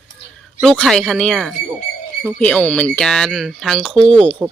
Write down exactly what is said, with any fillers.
ลูกใครคะเนี่ยลูกพี่โอ่งเหมือนกันทั้งคู่